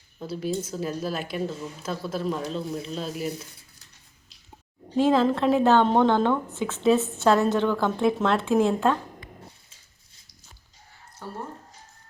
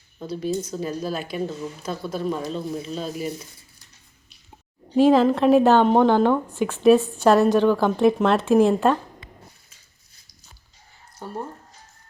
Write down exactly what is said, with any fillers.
ಅದು ಬೀನ್ಸು ನೆಲದಲ್ಲಿ ಹಾಕ್ಯಂಡು ರುಬ್ದಾಕೋದ್ರೆ ಮರಳು ಮಿರಳಾಗಲಿ ಅಂತ. ನೀನು ಅಂದ್ಕೊಂಡಿದ್ದ ಅಮ್ಮು ನಾನು ಸಿಕ್ಸ್ ಡೇಸ್ ಚಾಲೆಂಜರ್ಗೂ ಕಂಪ್ಲೀಟ್ ಮಾಡ್ತೀನಿ ಅಂತ? ಅಮ್ಮು